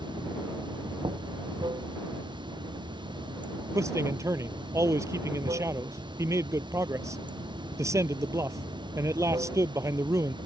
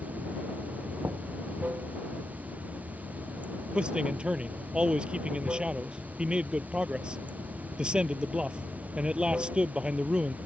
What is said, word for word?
Twisting and turning, always keeping in the shadows, he made good progress, descended the bluff, and at last stood behind the ruin